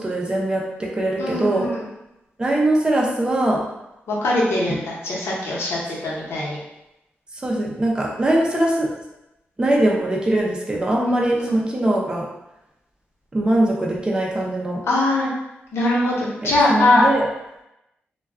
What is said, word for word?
トで全部やってくれるけど、うんうん。ライノセラスは、分かれてるんだ。じゃあさっきおっしゃってたみたいに。そうですね、なんかライノセラス内でもできるんですけど、あんまりその機能が満足できない感じのああ、なるほど。じやつなのゃあ、で、